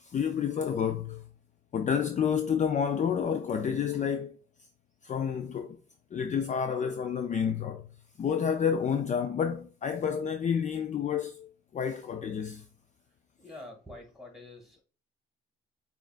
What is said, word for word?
Do you prefer hot hotels close to the mall road or cottages like from th- little far away from the main crowd? Both have their own charm, but I personally lean towards quiet cottages. Yeah, quiet cottages